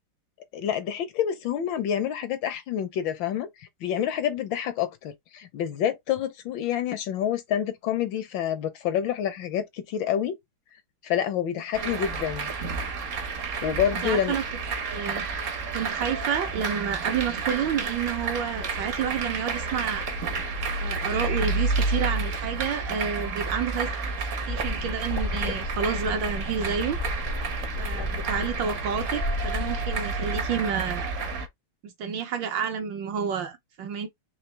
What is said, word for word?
لأ ضحكت، بس هُم بيعملوا حاجات أحلى من كده فاهمة، بيعملوا حاجات بتضحّك أكتر، بالذات طه دسوقي يعني عشان هو stand up comedy فباتفرّج له على حاجات كتير أوي، فلأ هو بيضحّكني جدًا. أنتِ وبرضه عارفة لم أنا كنت كنت خايفة لمّا قبل ما أدخله، من إن هو ساعات الواحد لمّا يقعد يسمع آآ آراء وريفيوز كتيرة عن الحاجة، آآ بيبقى عنده hesitation كده إن خلاص بقى ده ما فيش زيه، فبتعلّي توقعاتِك، فده ممكن يخلّيكِ ما مستنية حاجة أعلى من ما هو، فاهماني؟